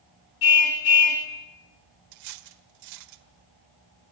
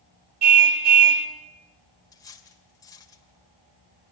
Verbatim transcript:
(no speech)